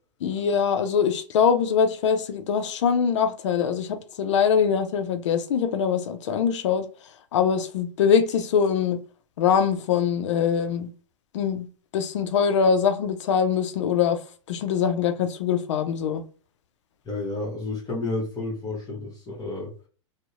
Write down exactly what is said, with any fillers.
Ja, also ich glaube, soweit ich weiß, du hast schon Nachteile. Also ich habe jetzt leider die Nachteile vergessen. Ich habe mir da was dazu angeschaut, aber es bewegt sich so im Rahmen von ähm, ein bisschen teurer Sachen bezahlen müssen oder auf bestimmte Sachen gar keinen Zugriff haben. So. Ja, ja, also ich kann mir halt voll vorstellen, dass äh,